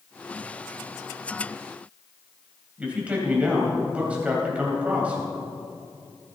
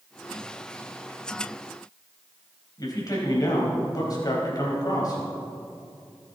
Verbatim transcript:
If you take me now, Buck's got to come across.